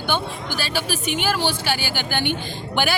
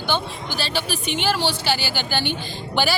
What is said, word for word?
to that of the senior most कार्यकर्त्यांनी बऱ्याच